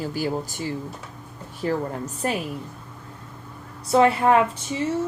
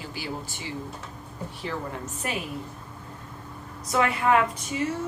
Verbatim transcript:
you'll be able to hear what I'm saying. So I have two